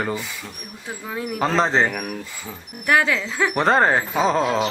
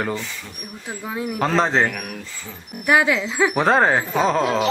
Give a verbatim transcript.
પેલું અંદાજે વધારે વધારે ઓહો